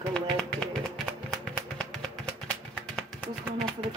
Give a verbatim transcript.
collectively. What's going on for the